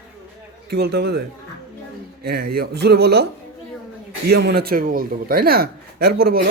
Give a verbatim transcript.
কি বলতে হবে? হ্যাঁ জোরে বলো, ইয়মুনা চৈব বলতে হবে, তাই না? এরপরে বলো